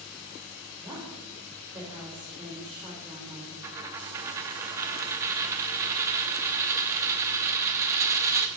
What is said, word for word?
Because in shotgun